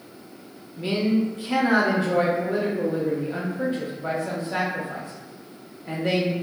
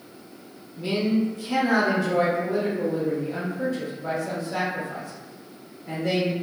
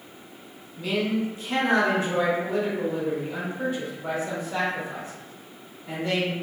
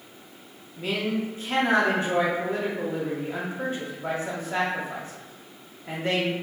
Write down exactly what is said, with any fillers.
Men cannot enjoy political liberty unpurchased by some sacrifices, and they